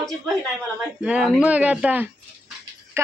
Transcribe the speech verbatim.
मग आता